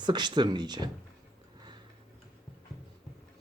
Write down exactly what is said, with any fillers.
Sıkıştırın iyice.